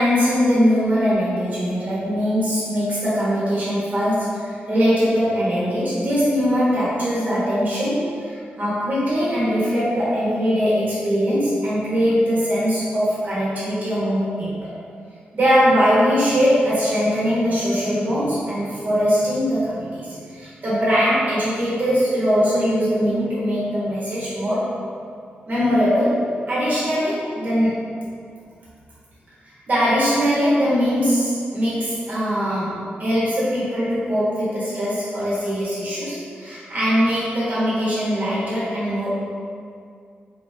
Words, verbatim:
Enhancing the humor and engagement, like memes makes the communication fast, relatable, and engaged. This humor captures the attention uh, quickly and reflect the everyday experience and create the sense of connectivity among the people. They are widely shared as strengthening the social bonds and fostering the communities. The brand educators will also use the meme to make the message more memorable. Additionally, the the additionally the memes makes um, helps the people to cope with the stress or a serious issues and make the communication lighter and more